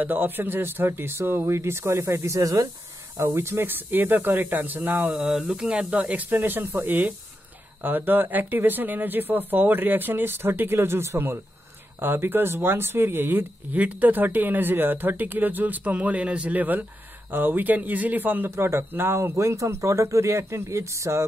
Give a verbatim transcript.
The option says thirty, so we disqualify this as well, uh, which makes A the correct answer. Now uh, looking at the explanation for A, uh, the activation energy for forward reaction is thirty kilojoules per mole, uh, because once we hit, hit the thirty energy uh, thirty kilojoules per mole energy level, uh, we can easily form the product. Now going from product to reactant, it's uh,